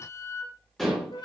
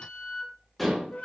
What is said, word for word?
(no speech)